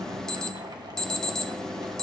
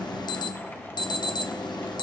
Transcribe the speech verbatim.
(no speech)